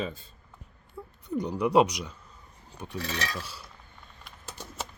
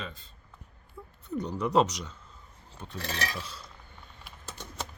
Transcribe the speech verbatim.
Wygląda dobrze po tylu latach.